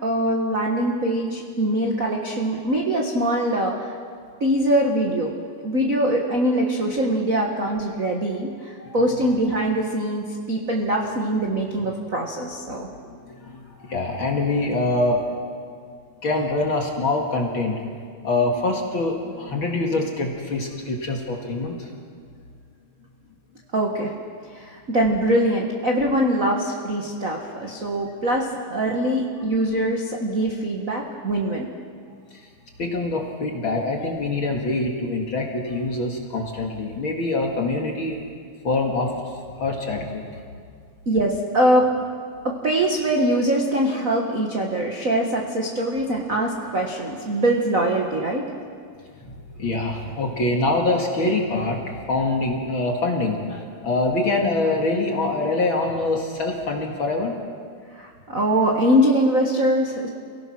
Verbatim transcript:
A landing page, email collection, maybe a small uh, teaser video. Video, I mean, like social media accounts ready, posting behind the scenes. People love seeing the making of process. So, Yeah, and we uh, can run a small content. Uh, first, uh, one hundred users get free subscriptions for three months. okay. Then brilliant. Everyone loves free stuff. So, plus early users give feedback, win win. Speaking of feedback, I think we need a way to interact with users constantly. Maybe a community forum of her chat group. Yes, a, a place where users can help each other, share success stories, and ask questions builds loyalty, right? Yeah, okay. Now the scary part, founding, uh, funding. Uh, we can uh, really o- rely on uh, self-funding forever. Oh, angel investors,